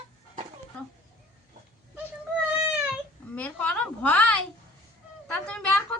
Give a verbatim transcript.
বের করো ভয় তা তুমি বের